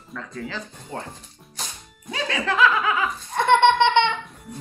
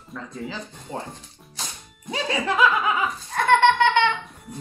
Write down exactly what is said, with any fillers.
Nah, kayaknya wah.